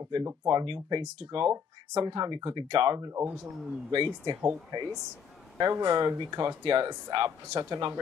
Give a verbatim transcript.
They look for a new place to go. Sometimes because the government also raised the whole place. However, because there's a certain number